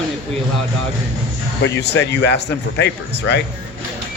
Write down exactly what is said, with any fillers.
if we allow dogs in. But you said you asked them for papers, right?